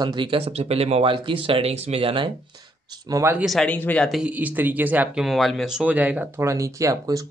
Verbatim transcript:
आसान तरीका है। सबसे पहले मोबाइल की सेटिंग्स में जाना है। मोबाइल की सेटिंग्स में जाते ही इस तरीके से आपके मोबाइल में शो हो जाएगा। थोड़ा नीचे आपको इसको